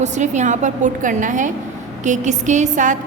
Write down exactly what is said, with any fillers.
तो सिर्फ यहाँ पर पुट करना है कि किसके साथ